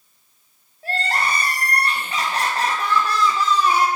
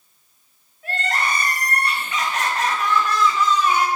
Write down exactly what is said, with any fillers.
(no speech)